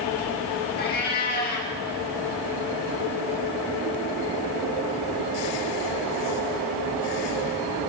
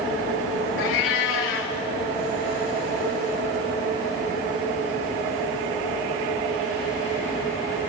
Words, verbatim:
(no speech)